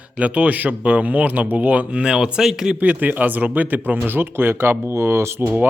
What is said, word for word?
для того, щоб можна було не оцей кріпити, а зробити промежутку, яка б слугувала